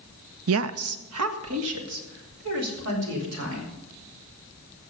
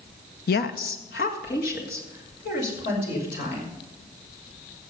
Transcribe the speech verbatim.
Yes, have patience. There is plenty of time.